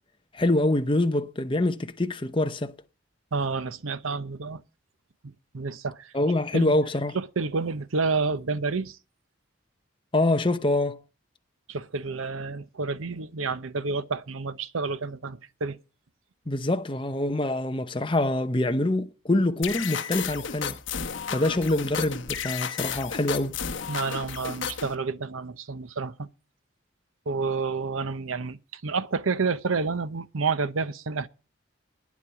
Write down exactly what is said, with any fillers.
حلو قوي، بيظبط، بيعمل تكتيك في الكور الثابته. اه انا سمعت عنه ده لسه. هو شفت حلو قوي بصراحه. شفت الجون اللي اتلغى قدام باريس. اه شفته اه. شفت ال- الكرة دي، يعني ده بيوضح ان هم بيشتغلوا جامد عن الحتة دي. بالظبط، هم هم بصراحه بيعملوا كل كوره مختلفه عن الثانيه، فده شغل مدرب، فبصراحه حلو قوي. لا لا، هم بيشتغلوا جدا على نفسهم بصراحة. و- وانا من- يعني من من اكتر كده كده الفرق اللي انا معجب بيها في السنة